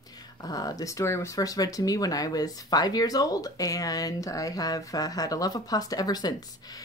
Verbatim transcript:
Uh, the story was first read to me when I was five years old, and I have uh, had a love of pasta ever since.